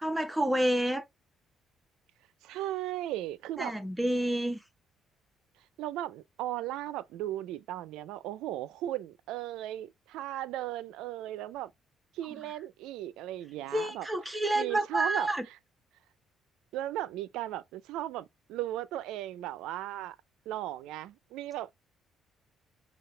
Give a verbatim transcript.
เข้าไมโครเวฟใช่คือแสแบบนดีแล้วแบบออร่าแบบดูดิตอนเนี้ยแบบโอ้โหหุ่นเอยท่าเดินเอยแล้วแบบขี้เล่นอีกอะไรอย่างเงี้ยจริงแบบเขาขี้เล่นมีชอบแบบมากแล้วแบบมีการแบบชอบแบบรู้ว่าตัวเองแบบว่าหล่อไงมีแบบ